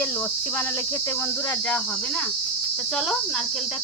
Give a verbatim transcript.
লচ্ছি বানালে খেতে বন্ধুরা যা হবে না। তো চলো নারকেলটা